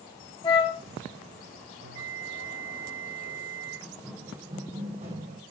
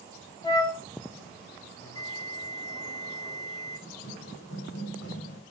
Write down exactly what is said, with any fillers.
(no speech)